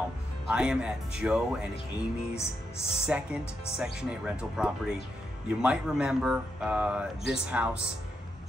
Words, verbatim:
I am at Joe and Amy's second Section eight rental property. You might remember uh, this house